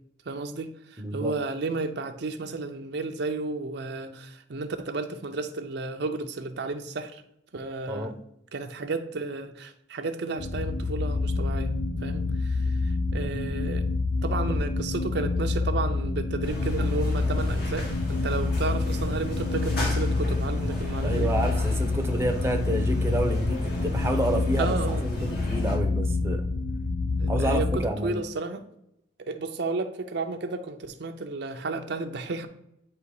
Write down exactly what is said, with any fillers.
فاهم قصدي؟ بالظبط. هو ليه ما يبعتليش مثلا ميل زيه آه، ان انت اتقبلت في مدرسة الهوجرتس للتعليم السحر؟ اه. فكانت حاجات آه، حاجات كده عشتها من الطفولة مش طبيعية، فاهم؟ آه، طبعا قصته كانت ماشية طبعا بالتدريج كده، اللي هم تمن أجزاء. انت لو تعرف اصلا هاري بوتر ده كان سلسلة كتب، عندك المعلومة ايوه، دي؟ عارف سلسله الكتب اللي هي بتاعت جي كي راولينج دي، كنت بحاول اقرا فيها بس اه، عشان كتب طويله قوي. بس عاوز هي اعرف فكره كتب طويلة عنها. الصراحة. بص هقول لك فكرة عامة كده. كنت سمعت الحلقة بتاعت الدحيحة